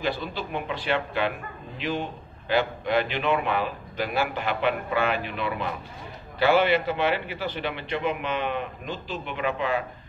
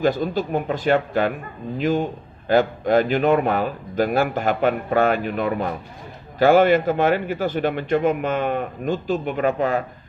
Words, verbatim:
Tugas untuk mempersiapkan new uh, new normal dengan tahapan pra new normal. Kalau yang kemarin kita sudah mencoba menutup beberapa